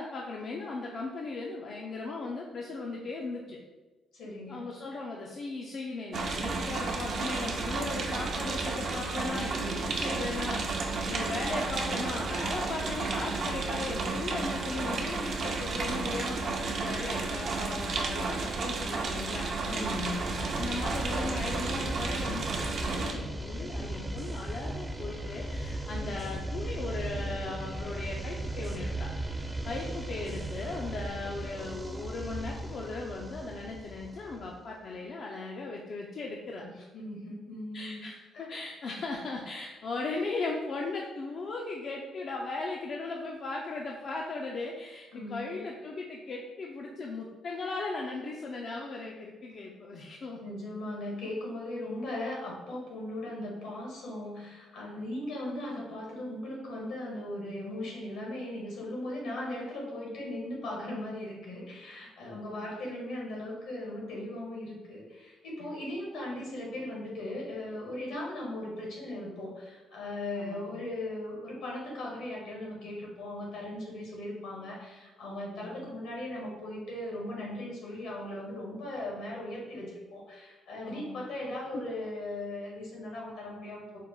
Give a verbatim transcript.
பார்க்கணுமேனு அந்த கம்பெனிலேருந்து பயங்கரமாக வந்து ப்ரெஷர் வந்துகிட்டே இருந்துச்சு. சரி, அவங்க சொல்கிறாங்க அதை செய் செய்யுன்னு. அந்த துணி ஒரு அவங்களுடைய கைக்குட்டையை ஒன்று எடுத்தாங்க. கைக்குட்டையை எடுத்து அந்த ஒரு ஒரு மணி நேரத்துக்கு ஒரு தடவை வந்து அதை நினைச்சு நினைச்சு அவங்க அப்பா தலையில அழகா வச்சு வச்சு எடுக்கிறாங்க. உடனே என் பொண்ணை தூக்கி கெட்டி நான் வேலைக்கு நடுவில் போய் பார்க்கறத பார்த்த உடனே என் கையில தூக்கிட்டு கெட்டி பிடிச்ச முத்தங்களால நான் நன்றி சொன்ன ஞாபகம் எனக்கு இருக்குங்க இப்போ வரைக்கும். நிஜமாங்க கேட்கும் போதே ரொம்ப அப்பா பொண்ணோட அந்த பாசம், அது நீங்க வந்து அதை பார்த்தது உங்களுக்கு வந்து அந்த ஒரு எமோஷன் எல்லாமே நீங்க சொல்லும் போதே நான் அந்த இடத்துல போயிட்டு நின்று பார்க்குற மாதிரி இருக்கு. அஹ் உங்க வார்த்தைகளுமே அந்த அளவுக்கு ரொம்ப தெளிவாகவும் இருக்கு. இப்போ இதையும் தாண்டி சில பேர் வந்துட்டு அஹ் ஒரு ஏதாவது நம்ம ஒரு பிரச்சனை இருப்போம். அஹ் ஒரு ஒரு பணத்துக்காகவே யார்கிட்டயாவது நம்ம கேட்டிருப்போம். அவங்க தரேன்னு சொல்லி சொல்லியிருப்பாங்க. அவங்க தரதுக்கு முன்னாடியே நம்ம போயிட்டு ரொம்ப நன்றின்னு சொல்லி அவங்கள வந்து ரொம்ப மேல உயர்த்தி வச்சிருப்போம். அஹ் திடீர்னு பார்த்தா ஏதாவது ஒரு ரீசன்னால அவங்க தர முடியாம போகும்.